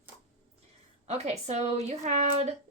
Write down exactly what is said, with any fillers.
Okay, so you had